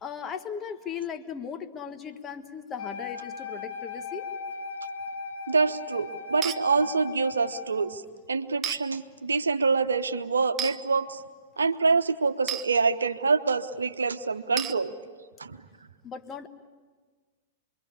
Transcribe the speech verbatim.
Uh, I sometimes feel like the more technology advances, the harder it is to protect privacy. That's true, but it also gives us tools. Encryption, decentralization wo- networks, and privacy focused A I can help us reclaim some control. But not